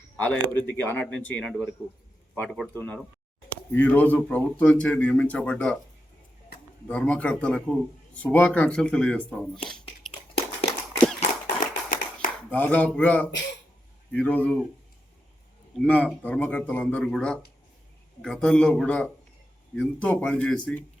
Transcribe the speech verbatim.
ఆలయ అభివృద్ధికి ఆనాటి నుంచి ఈనాటి వరకు పాటుపడుతున్నారు. ఈరోజు ప్రభుత్వంచే నియమించబడ్డ ధర్మకర్తలకు శుభాకాంక్షలు తెలియజేస్తా ఉన్నారు. దాదాపుగా ఈరోజు ఉన్న ధర్మకర్తలందరూ కూడా గతంలో కూడా ఎంతో పనిచేసి